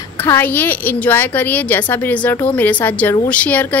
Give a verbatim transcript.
खाइए, एंजॉय करिए, जैसा भी रिज़ल्ट हो मेरे साथ ज़रूर शेयर करिए।